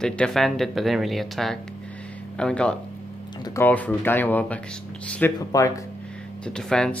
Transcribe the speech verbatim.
They defended but didn't really attack. And we got the goal through Danny Welbeck, slip back to defense.